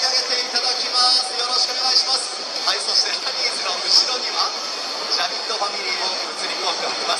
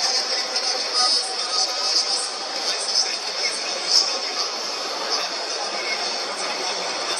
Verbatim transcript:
はい、そして本日の後ろにはジャビットファミリーホームズにも